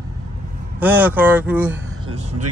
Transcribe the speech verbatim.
Uh, car crew.